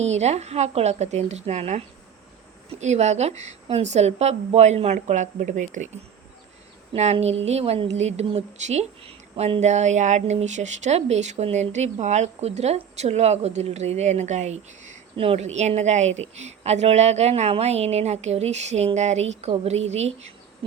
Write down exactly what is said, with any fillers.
ನೀರ ಹಾಕ್ಕೊಳಕತ್ತೀನಿ ರೀ ನಾನು. ಇವಾಗ ಒಂದು ಸ್ವಲ್ಪ ಬಾಯ್ಲ್ ಮಾಡ್ಕೊಳಕ್ಕೆ ಬಿಡ್ಬೇಕ್ರಿ. ನಾನಿಲ್ಲಿ ಒಂದು ಲಿಡ್ ಮುಚ್ಚಿ ಒಂದು ಎರಡು ನಿಮಿಷ ಅಷ್ಟು ಬೇಯಿಸ್ಕೊಂಡೇನಿ ರೀ. ಭಾಳ ಕುದ್ರೆ ಚಲೋ ಆಗೋದಿಲ್ಲ ರೀ ಇದು ಎಣ್ಗಾಯಿ. ನೋಡಿರಿ ಎಣ್ಗಾಯಿ ರೀ, ಅದ್ರೊಳಗೆ ನಾವು ಏನೇನು ಹಾಕೇವ್ರಿ, ಶೇಂಗಾ ರೀ, ಕೊಬ್ಬರಿ ರೀ,